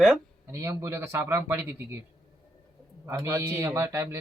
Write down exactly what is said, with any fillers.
અને એમ બોલ્યો કે સાપરામાં પડી હતી ટિકિટ. અમે અમારા ટાઈમ